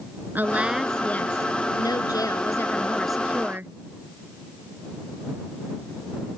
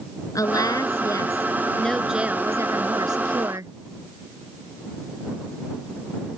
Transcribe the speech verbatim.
Alas, yes, no jail was ever more secure.